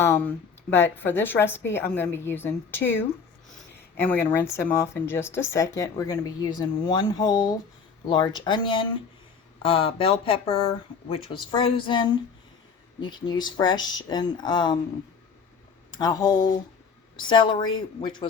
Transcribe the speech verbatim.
Um, but for this recipe, I'm going to be using two. And we're going to rinse them off in just a second. We're going to be using one whole large onion, uh, bell pepper, which was frozen. You can use fresh, and um, a whole celery, which was